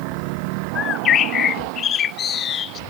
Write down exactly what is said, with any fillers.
(no speech)